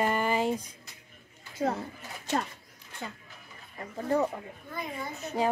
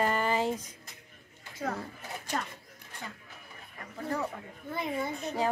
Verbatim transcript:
guys. Cak, cak, cak. Yang penuh.